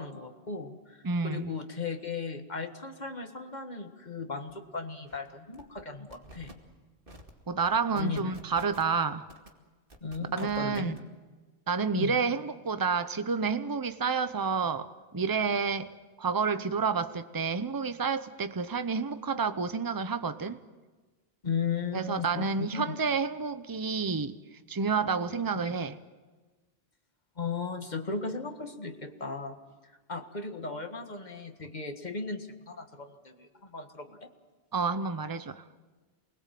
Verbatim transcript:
것 같고 음. 그리고 되게 알찬 삶을 산다는 그 만족감이 날 더 행복하게 하는 것 같아. 어, 나랑은 좀 언니는? 다르다. 응? 어떤데? 나는, 나는 응. 미래의 행복보다 지금의 행복이 쌓여서 미래의 과거를 뒤돌아봤을 때 행복이 쌓였을 때 그 삶이 행복하다고 생각을 하거든. 그래서 음, 나는 그렇구나. 현재의 행복이 중요하다고 생각을 해. 아, 진짜 그렇게 생각할 수도 있겠다. 아, 그리고 나 얼마 전에 되게 재밌는 질문 하나 들었는데 왜 한번 들어볼래? 어, 한번 말해줘.